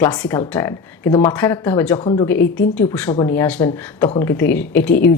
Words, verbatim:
Classical triad. কিন্তু মাথায় রাখতে হবে যখন রোগী এই তিনটি উপসর্গ নিয়ে আসবেন তখন কিন্তু এটি